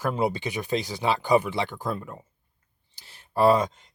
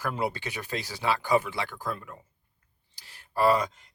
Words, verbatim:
criminal because your face is not covered like a criminal. Uh,